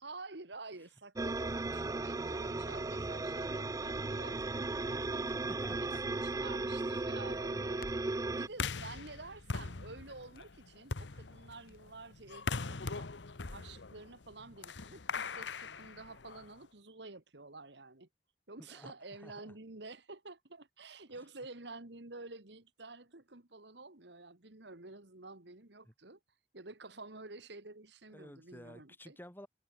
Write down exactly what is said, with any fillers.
Hayır, hayır, saklambaç oyunu hikâyesini çıkarmıştım ya. Bir de zannedersem öyle olmak için o kadınlar yıllarca evde harçlıklarını falan biriktirip bir ses takımı daha falan alıp zula yapıyorlar yani. Yoksa evlendiğinde yoksa evlendiğinde öyle bir iki tane takım falan olmuyor yani. Bilmiyorum, en azından benim yoktu. Ya da kafam öyle şeyleri işlemiyordu, Evet ya bilmiyorum ki. küçükken falan